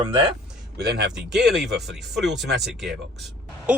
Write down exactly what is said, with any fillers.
From there, we then have the gear lever for the fully automatic gearbox.